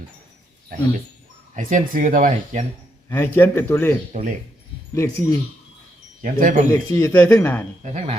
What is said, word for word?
ให้ให้เส้นซื้อแต่ว่าให้เขียนให้เขียนเป็นตัวเลขตัวเลขเลขสี่เขียนใส่เป็นเลขสี่ใส่ทั้งหน้านี่ใส่ทั้งหน้า